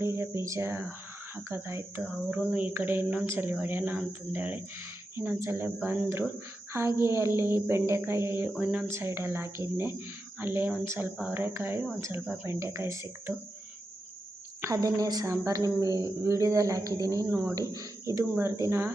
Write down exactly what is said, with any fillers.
ಈಗ ಬೀಜ ಹಾಕೋದಾಯಿತು. ಅವರೂ ಈ ಕಡೆ ಇನ್ನೊಂದು ಸಲ ಹೊಡ್ಯೋಣ ಅಂತಂದೇಳಿ ಇನ್ನೊಂದು ಸಲ ಬಂದರು. ಹಾಗೆ ಅಲ್ಲಿ ಬೆಂಡೆಕಾಯಿ ಇನ್ನೊಂದು ಸೈಡಲ್ಲಿ ಹಾಕಿದ್ನೆ, ಅಲ್ಲಿ ಒಂದು ಸ್ವಲ್ಪ ಅವರೆಕಾಯಿ ಒಂದು ಸ್ವಲ್ಪ ಬೆಂಡೆಕಾಯಿ ಸಿಕ್ತು. ಅದನ್ನೇ ಸಾಂಬಾರು ನಿಮ್ಮ ವಿಡಿಯೋದಲ್ಲಿ ಹಾಕಿದ್ದೀನಿ ನೋಡಿ. ಇದು ಮರುದಿನ